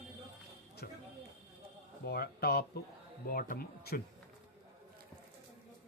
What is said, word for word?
top, bottom, chin.